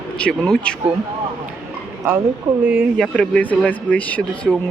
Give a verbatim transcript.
чи внучку. Але коли я приблизилась ближче до цього